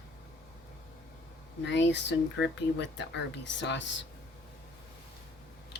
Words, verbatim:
Nice and drippy with the Arby's sauce.